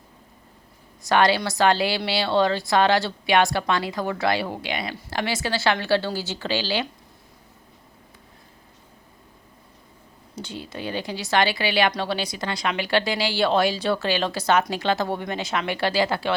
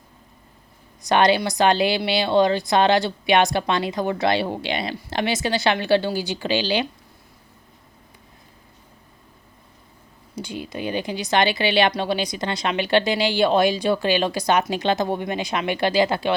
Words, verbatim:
सारे मसाले में और सारा जो प्याज का पानी था वो ड्राई हो गया है। अब मैं इसके अंदर शामिल कर दूँगी जी करेले जी। तो ये देखें जी, सारे करेले आप लोगों ने इसी तरह शामिल कर देने। ये ऑयल जो करेलों के साथ निकला था वो भी मैंने शामिल कर दिया ताकि